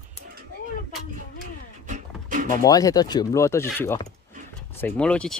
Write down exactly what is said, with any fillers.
mà món thì tôi chửm luôn tôi chỉ chịu xỉn mua luôn chứ